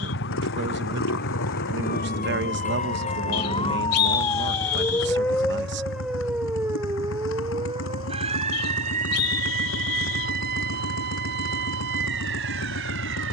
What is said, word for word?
frozen winter, in which the various levels of the water remained long marked by those circles of ice.